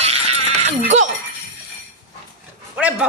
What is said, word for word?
Go!